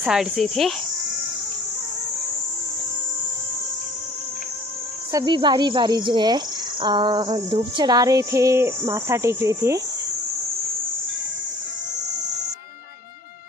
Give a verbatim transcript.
Side से थे। सभी बारी बारी जो है धूप चढ़ा रहे थे, माथा टेक रहे थे।